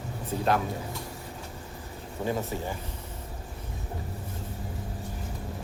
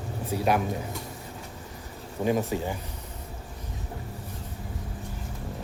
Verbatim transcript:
สีดำเนี่ยตัวนี้มันเสีย